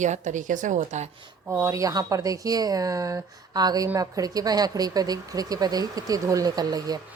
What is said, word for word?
यह तरीके से होता है। और यहाँ पर देखिए आ गई मैं अब खिड़की पे, यहाँ खिड़की पे देखिए खिड़की पे देखिए कितनी धूल निकल रही है।